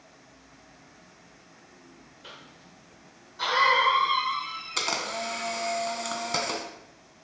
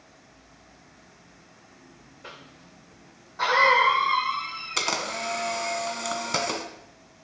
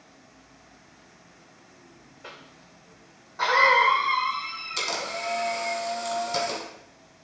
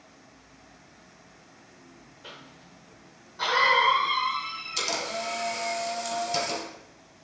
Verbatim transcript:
(no speech)